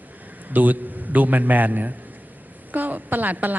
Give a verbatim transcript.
ดูดูแมนๆเนี่ยก็ประหลาดประหลาด